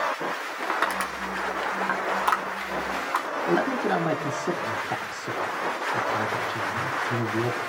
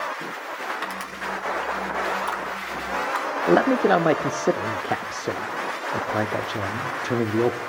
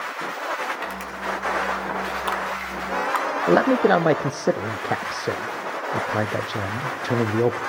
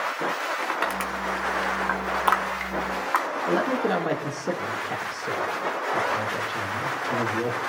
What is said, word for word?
Let me get on my considering cap, sir, replied that gentleman, turning the old